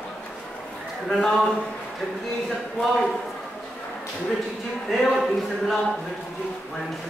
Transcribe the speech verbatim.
Kalau pergi sekolah, sudah cicip lewat, bisa gelap, sudah cicip, mana bisa